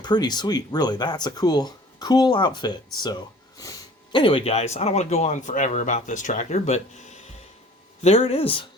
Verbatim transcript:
pretty sweet, really. That's a cool, cool outfit. So anyway, guys, I don't want to go on forever about this tractor, but there it is.